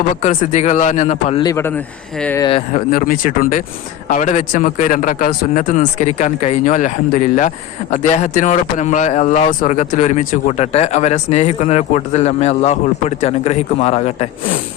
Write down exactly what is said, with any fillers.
അബൂബക്കർ സിദ്ദീഖ് റളിയല്ലാഹു അൻഹു എന്ന പള്ളി ഇവിടെ നിർമ്മിച്ചിട്ടുണ്ട്. അവിടെ വെച്ച് നമുക്ക് രണ്ടറക്കാത്ത് സുന്നത്ത് നിസ്കരിക്കാൻ കഴിഞ്ഞു. അൽഹംദുലില്ലാഹ്. അദ്ദേഹത്തിനോടൊപ്പം നമ്മളെ അള്ളാഹു സ്വർഗത്തിൽ ഒരുമിച്ച് കൂട്ടട്ടെ. അവരെ സ്നേഹിക്കുന്നവരുടെ കൂട്ടത്തിൽ നമ്മെ അള്ളാഹു ഉൾപ്പെടുത്തി അനുഗ്രഹിക്കുമാറാകട്ടെ.